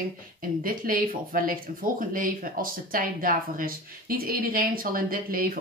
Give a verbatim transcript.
in dit leven of wellicht een volgend leven als de tijd daarvoor is. Niet iedereen zal in dit leven